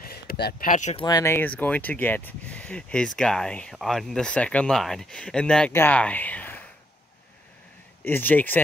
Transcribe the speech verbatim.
that Patrik Laine is going to get his guy on the second line. And that guy is Jake Sands.